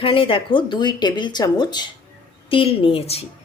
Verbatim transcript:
এখানে দেখো দুই টেবিল চামচ তিল নিয়েছি।